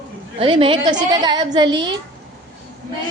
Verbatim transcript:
अरे महक कशी काय गायब झाली?